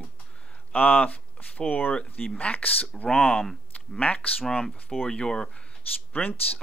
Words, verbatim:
uh, for the Max ROM, Max ROM for your Sprint